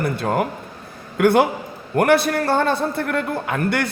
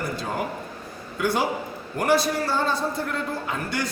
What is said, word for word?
점. 그래서 원하시는 거 하나 선택을 해도 안 될